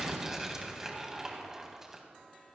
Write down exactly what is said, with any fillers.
(no speech)